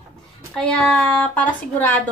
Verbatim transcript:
Kaya para sigurado